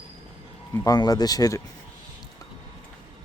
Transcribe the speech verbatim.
বাংলাদেশের